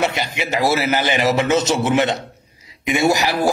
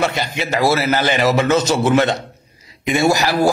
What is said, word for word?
markaa kaga dacwoonaynaa leenahay bal noo soo gurmada idan waxaan